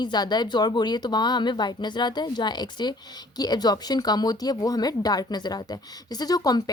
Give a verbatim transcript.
ज़्यादा एब्जॉर्ब हो रही है तो वहाँ हमें वाइट नज़र आता है, जहाँ एक्सरे की एब्जॉर्प्शन कम होती है वो हमें डार्क नज़र आता है। जैसे जो कॉम्पैक्ट